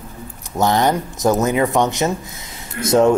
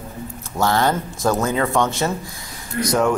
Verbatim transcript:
line, so linear function. So